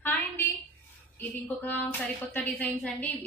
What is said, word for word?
Hi అండి, ఇది ఇంకొక సరికొత్త డిజైన్స్ అండి.